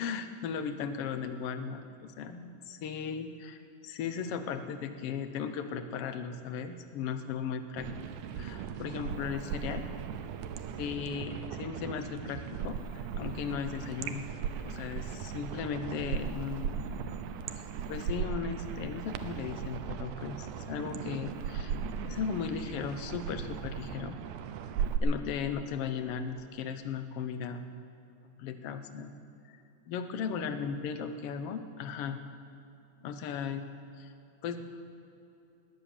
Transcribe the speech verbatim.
No lo vi tan caro en el Walmart. O sea, sí, sí es esa parte de que tengo que prepararlo, ¿sabes? No es algo muy práctico. Por ejemplo, el cereal, sí, sí se me hace práctico, aunque no es desayuno. O sea, es simplemente un, pues sí, un este, no sé cómo le dicen, pero pues es algo que es algo muy ligero, súper, súper ligero, que no te, no te va a llenar, ni siquiera es una comida completa. O sea, yo regularmente lo que hago, ajá, o sea, pues